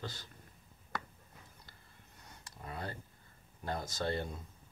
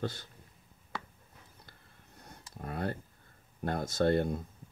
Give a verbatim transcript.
All right, now it's saying